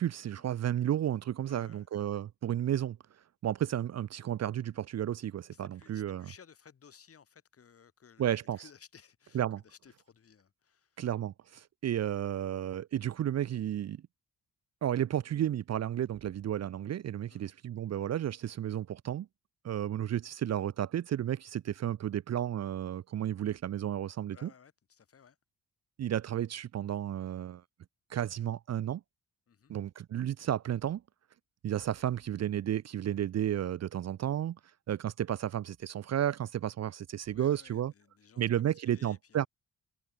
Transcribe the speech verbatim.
plus, c'est je crois vingt mille euros, un truc comme ça, Mmh. donc heu, pour une maison. Bon après c'est un un petit coin perdu du Portugal aussi quoi, c'est pas C'était non plus, c'était heu plus cher de frais de dossier en fait que que le Ouais, je que pense, d'acheter que clairement, d'acheter le produit, heu. clairement et heu et du coup le mec il alors il est portugais, mais il parlait anglais, donc la vidéo elle est en anglais et le mec il Mmh. explique: «Bon ben voilà, j'ai acheté cette maison pour tant, heu, mon objectif c'est de la retaper». Tu sais le mec il s'était fait un peu des plans, heu, comment il voulait que la maison elle ressemble et Ouais, tout. ouais, ouais, tout à fait, ouais. Il a travaillé dessus pendant, heu, quasiment un an, Mmh mh. donc lui de ça à plein temps. Il a sa femme qui venait l'aider qui venait l'aider, heu, de temps en temps, heu, quand c'était pas sa femme, c'était son frère, quand c'était pas son frère, c'était ses Ouais, gosses, tu ouais, vois? des des gens Mais qui le mec, il était motivés en et puis per